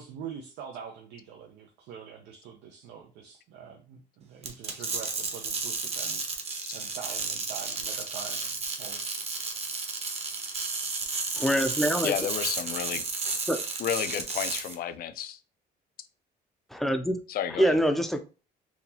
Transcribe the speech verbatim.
really spelled out in detail, and you clearly understood this node, this uh, the infinite regress that was implicit, and, and time and time, meta time, and all. Whereas now, yeah, there were some really, really good points from Leibniz. Uh, just, Sorry, go yeah, ahead. no, just a